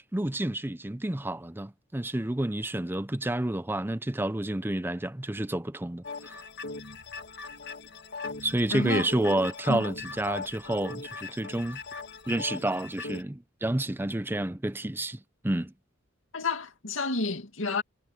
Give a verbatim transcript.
路径是已经定好了的，但是如果你选择不加入的话，那这条路径对于来讲就是走不通的。所以这个也是我跳了几家之后，就是最终认识到，就是央企它就是这样一个体系。嗯，那像像你原来